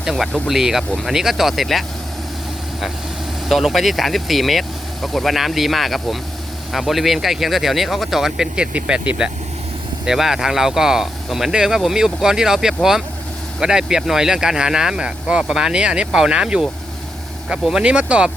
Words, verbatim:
จังหวัดลพบุรีครับผมอันนี้ก็จอดเสร็จแล้วจอดลงไปที่สามสิบสี่เมตรปรากฏว่าน้ำดีมากครับผมบริเวณใกล้เคียงแถวๆนี้เขาก็จอดกันเป็นเจ็ดสิบแปดสิบแหละแต่ว่าทางเราก็เหมือนเดิมครับผมมีอุปกรณ์ที่เราเพียบพร้อมก็ได้เปรียบหน่อยเรื่องการหาน้ำก็ประมาณนี้อันนี้เป่าน้ำอยู่ครับผมวันนี้มาตอบ